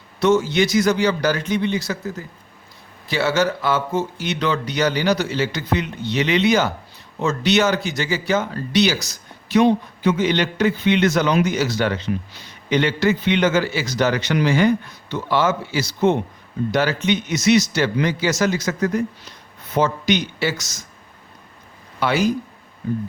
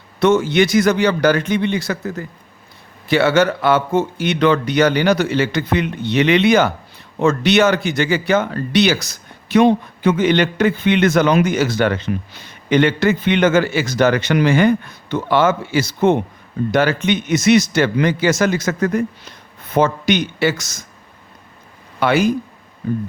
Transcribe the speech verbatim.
तो ये चीज़ अभी आप डायरेक्टली भी लिख सकते थे कि अगर आपको ई डॉट डी आर लेना तो इलेक्ट्रिक फील्ड ये ले लिया और डी आर की जगह क्या डी एक्स। क्यों? क्योंकि electric field is along the x direction. Electric field अगर एक्स डायरेक्शन में है तो आप इसको डायरेक्टली इसी स्टेप में कैसा लिख सकते थे, फोर्टी एक्स आई